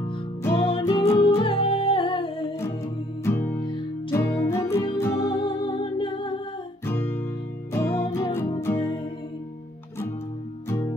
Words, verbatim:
wander away. Don't let me wander, wander away.